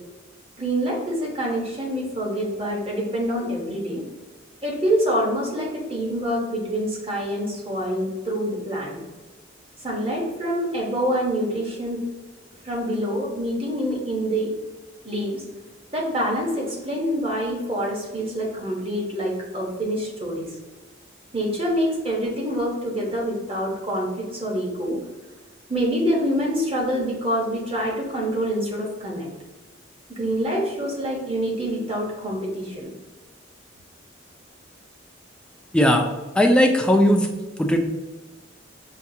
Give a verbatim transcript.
Green life is a connection we forget but depend on every day. It feels almost like a teamwork between sky and soil through the plant. Sunlight from above and nutrition from below meeting in, in the leaves. That balance explains why forest feels like complete, like a finished stories. Nature makes everything work together without conflicts or ego. Maybe the humans struggle because we try to control instead of connect. Green life shows like unity without competition. Yeah, I like how you've put it